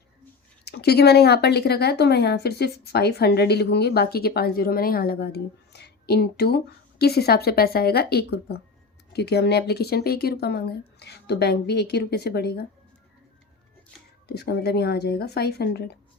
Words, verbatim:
क्योंकि मैंने यहाँ पर लिख रखा है तो मैं यहाँ फिर सिर्फ फाइव हंड्रेड ही लिखूँगी, बाकी के पाँच जीरो मैंने यहाँ लगा दिए। इनटू किस हिसाब से पैसा आएगा, एक रुपये, क्योंकि हमने एप्लीकेशन पे एक ही रुपया मांगा है, तो बैंक भी एक ही रुपये से बढ़ेगा, तो इसका मतलब यहाँ आ जाएगा फाइव हंड्रेड।